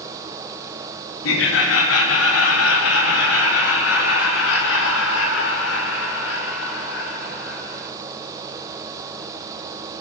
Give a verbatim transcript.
(no speech)